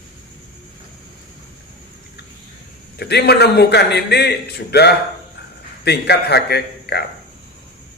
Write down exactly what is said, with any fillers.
Jadi menemukan ini sudah tingkat hakikat.